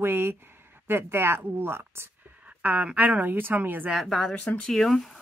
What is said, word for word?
way that that looked. Um, I don't know, you tell me, is that bothersome to you?